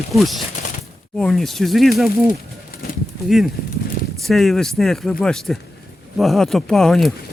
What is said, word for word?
Кущ повністю зрізав був. Він цієї весни, як ви бачите, багато пагонів